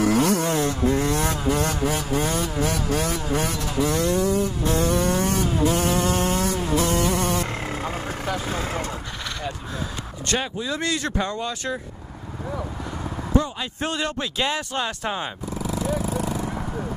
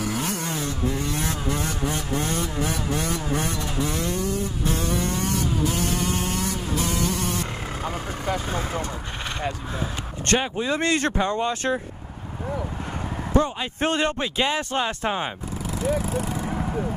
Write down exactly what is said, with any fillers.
I'm a professional filmer, as you know. Jack, will you let me use your power washer? Yeah. Bro, I filled it up with gas last time. Yeah,